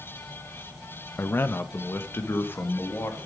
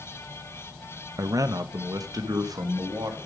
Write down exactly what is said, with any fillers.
I ran up and lifted her from the water.